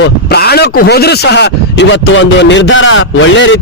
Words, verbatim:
ಪ್ರಾಣಕ್ಕೂ ಹೋದ್ರೂ ಸಹ ಇವತ್ತು ಒಂದು ನಿರ್ಧಾರ ಒಳ್ಳೆ ರೀತಿ